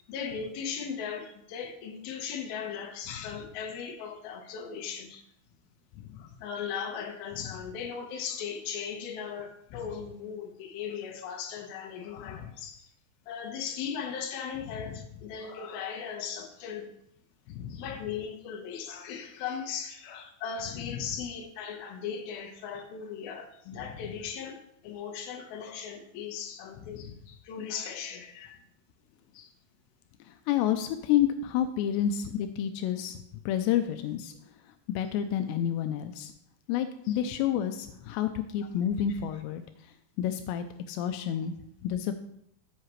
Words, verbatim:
Their nutrition, dev- their intuition develops from every of the observation, uh, love and concern. They notice sta- change in our tone, mood, behavior faster than anyone else. Uh, this deep understanding helps them to guide us subtle but meaningful ways. It comes us feel seen and updated for who we are. That traditional emotional connection is something truly special. I also think how parents they teach us perseverance better than anyone else. Like they show us how to keep moving forward despite exhaustion,